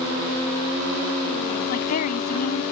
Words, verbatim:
Like, very easy.